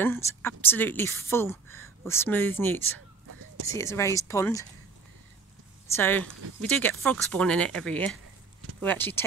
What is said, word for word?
It's absolutely full of smooth newts. See, it's a raised pond. So we do get frog spawn in it every year. We actually take